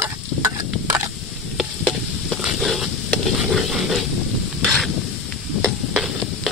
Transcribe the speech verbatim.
(no speech)